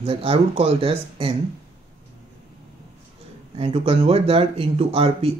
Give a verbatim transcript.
that I would call it as N, and to convert that into R P